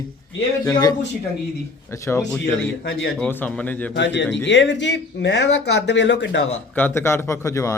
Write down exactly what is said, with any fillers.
ਇਹ ਵੀਰ ਜੀ ਉਹ ਬੂਸ਼ੀ ਟੰਗੀ ਦੀ। ਅੱਛਾ ਉਹ ਬੂਸ਼ੀ ਵਾਲੀ। ਹਾਂਜੀ ਹਾਂਜੀ ਉਹ ਸਾਹਮਣੇ ਜੇ ਬੂਸ਼ੀ ਟੰਗੀ। ਇਹ ਵੀਰ ਜੀ ਮੈਂ ਵਾ ਕੱਦ ਵੇਲੋ ਕਿੱਡਾ ਵਾ, ਕੱਦ ਕਾਠ ਪੱਖੋਂ ਜਵਾਨ